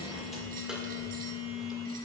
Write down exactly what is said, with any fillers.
(no speech)